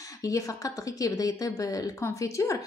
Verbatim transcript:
هي فقط غير كيبدا يطيب الكونفيتور